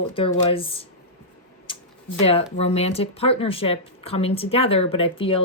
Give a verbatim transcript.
there was the romantic partnership coming together, but I feel